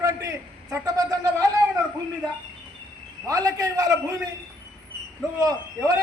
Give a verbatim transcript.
చట్టబద్ధంగా వాళ్ళే ఉన్నారు భూమి మీద, వాళ్ళకే ఇవాళ భూమి. నువ్వు ఎవరైనా